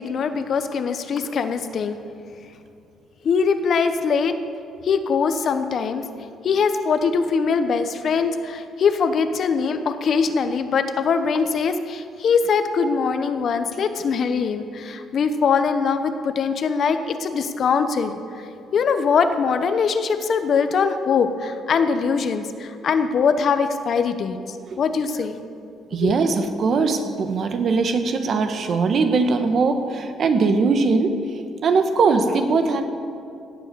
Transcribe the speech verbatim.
ignore because chemistry is chemisting. He replies late. He goes sometimes. He has forty-two female best friends. He forgets her name occasionally, but our brain says, he said good morning once, let's marry him. We fall in love with potential like it's a discount sale. You know what? Modern relationships are built on hope and delusions, and both have expiry dates. What do you say? Yes, of course. Modern relationships are surely built on hope and delusion, and of course, they both have